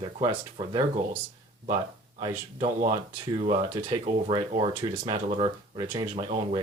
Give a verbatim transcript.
their quest for their goals, but I don't want to uh, to take over it or to dismantle it or, or to change my own way